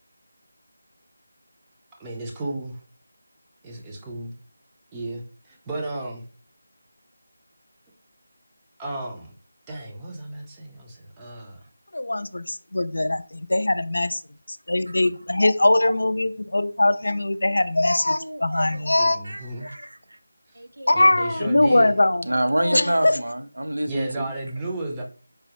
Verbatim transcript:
I mean, it's cool. It's it's cool. Yeah. But um um dang, what was I about to say? I was saying, uh other ones were were good. I think they had a message. They they his older movies, his older Tyler Perry movies, they had a message behind it. Mm-hmm. Yeah, they sure did. Now run your mouth, man. I'm listening. Yeah, no, they knew it.